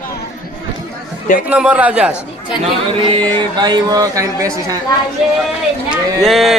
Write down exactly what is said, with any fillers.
एक नंबर राजा. Dari bayi wo kain besi sana. Ye.